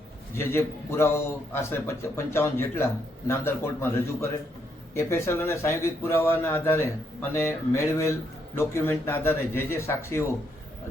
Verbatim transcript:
જે જે પુરાવાઓ આશરે પંચાવન જેટલા નામદાર કોર્ટમાં રજૂ કરે. એફએસએલ અને સાંયોગિક પુરાવાના આધારે અને મેળવેલ ડોક્યુમેન્ટના આધારે જે જે સાક્ષીઓ